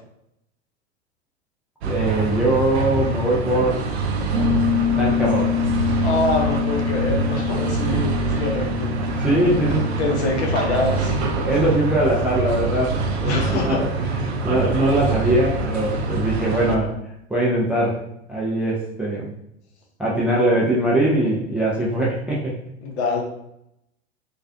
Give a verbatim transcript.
Eh, yo me voy por Nakamura. Oh, no puedo creer, no puedo decir. Sí, sí, sí. Pensé que fallabas. Eso siempre al azar, la verdad. No, no la sabía, pero pues dije, bueno, voy a intentar ahí este, atinarle de Tin Marín y, y así fue. Dale.